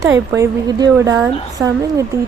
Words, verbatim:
ആയിപ്പോയി വീഡിയോ ഇടാൻ സമയം കിട്ടി